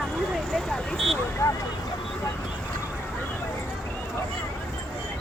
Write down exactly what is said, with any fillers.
એટલે ચાલીસ